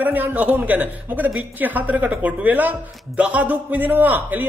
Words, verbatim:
කරන්න යන්න ඕන් ගැන. මොකද බිච්චි හතරකට කොටු වෙලා දහදුක් විඳිනවා.